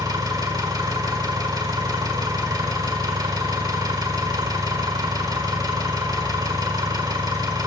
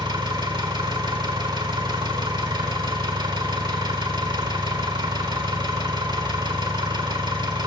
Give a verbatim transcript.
(no speech)